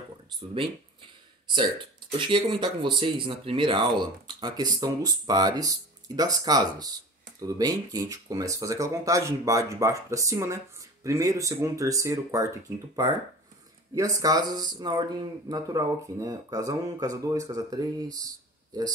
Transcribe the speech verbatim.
acordes, tudo bem? Certo. Eu cheguei a comentar com vocês na primeira aula a questão dos pares e das casas, tudo bem? Que a gente começa a fazer aquela contagem de baixo para cima, né? Primeiro, segundo, terceiro, quarto e quinto par. E as casas na ordem natural aqui, né? Casa um, casa dois, casa três...